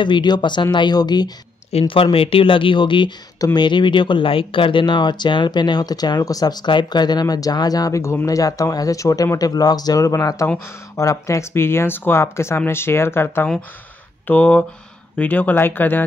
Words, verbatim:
Video पसंद आई होगी, informative लगी होगी तो मेरी वीडियो को लाइक कर देना और चैनल पे नए हो तो चैनल को सब्सक्राइब कर देना। मैं जहाँ जहाँ भी घूमने जाता हूँ ऐसे छोटे मोटे व्लॉग्स ज़रूर बनाता हूँ और अपने एक्सपीरियंस को आपके सामने शेयर करता हूँ, तो वीडियो को लाइक कर देना।